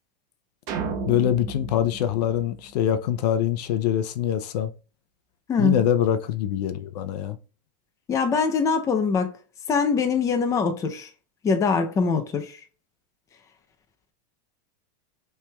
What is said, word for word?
Böyle bütün padişahların işte yakın tarihin şeceresini yazsam Hı. yine de bırakır gibi geliyor bana ya. Ya bence ne yapalım bak. Sen benim yanıma otur ya da arkama otur.